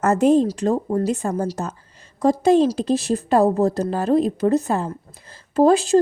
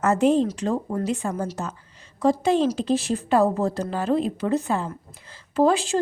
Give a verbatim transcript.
అదే ఇంట్లో ఉంది సమంత. కొత్త ఇంటికి షిఫ్ట్ అవబోతున్నారు ఇప్పుడు శామ్. పోస్ట్